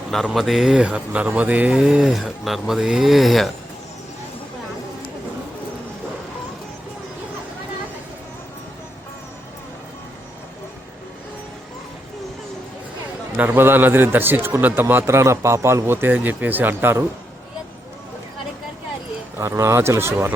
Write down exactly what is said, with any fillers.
नर्मदे हर नर्मदे हर नर्मदे हर. నర్మదా నదిని దర్శించుకున్నంత మాత్రాన పాపాలు పోతాయని చెప్పేసి అంటారు. అరుణాచల శివ.